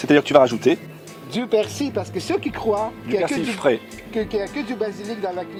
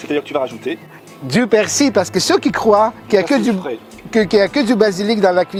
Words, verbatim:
C'est-à-dire que tu vas rajouter du persil, parce que ceux qui croient qu'il n'y a, que du, que, qu'il y a que du basilic dans la cuisine,